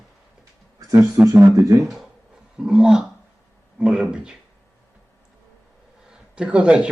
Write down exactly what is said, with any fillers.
Chcesz sushi na tydzień? No, może być. Tylko dajcie